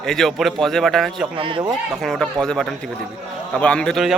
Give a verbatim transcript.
এই যে ওপরে পজে বাটন আছে, যখন আমি দেবো তখন ওটা পজে বাটন টিপে দিবি, তারপর আমি ভেতরে যাবো।